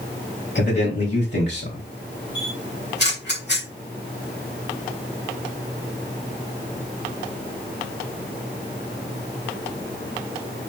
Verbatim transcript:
Evidently you think so.